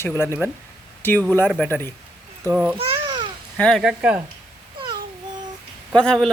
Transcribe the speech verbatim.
সেগুলো নেবেন, tubular battery. তো হ্যাঁ কাকা কথা বলো।